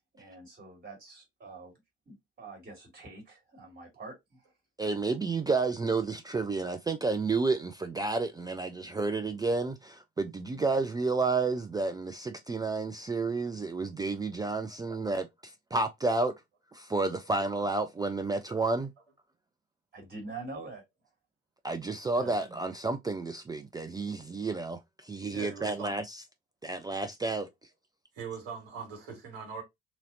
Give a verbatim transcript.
And so that's, uh, I guess, a take on my part. Hey, maybe you guys know this trivia, and I think I knew it and forgot it, and then I just heard it again. But did you guys realize that in the sixty-nine series, it was Davey Johnson that popped out for the final out when the Mets won? I did not know that. I just saw That's that on something this week, that he, you know, he Yeah, hit he was that on. last that last out. He was on on the sixty-nine or